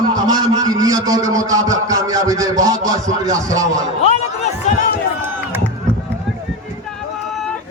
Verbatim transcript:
तमाम की नियतों के मुताबिक कामयाबी दे। बहुत बहुत शुक्रिया। अस्सलाम वालेकुम।